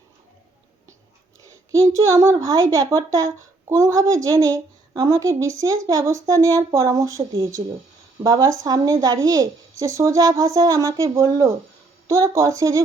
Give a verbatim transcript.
কিন্তু আমার ভাই ব্যাপারটা কোনোভাবে জেনে আমাকে বিশেষ ব্যবস্থা নেওয়ার পরামর্শ দিয়েছিল। বাবার সামনে দাঁড়িয়ে সে সোজা ভাষায় আমাকে বলল, তোরা সেজে